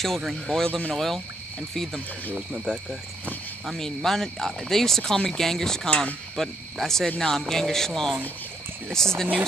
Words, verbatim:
children, boil them in oil, and feed them. Where's my backpack? I mean, mine, uh, they used to call me Genghis Khan, but I said, nah, I'm Genghis Schlong. This is the new